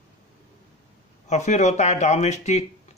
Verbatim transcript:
और फिर होता है डोमेस्टिक